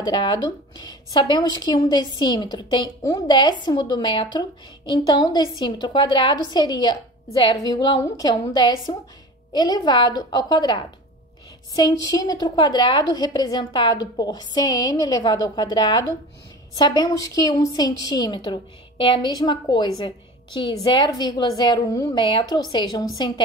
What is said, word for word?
quadrado. Sabemos que um decímetro tem um décimo do metro, então, um decímetro quadrado seria zero vírgula um, que é um décimo, elevado ao quadrado. Centímetro quadrado representado por cm elevado ao quadrado. Sabemos que um centímetro é a mesma coisa que zero vírgula zero um metro, ou seja, um centésimo